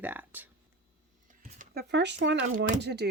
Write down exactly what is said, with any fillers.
that. The first one I'm going to do